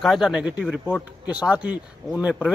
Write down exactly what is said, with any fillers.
कायदा negative report के साथ ही उन्हें